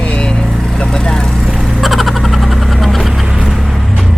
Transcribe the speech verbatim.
Eh, alam mo na.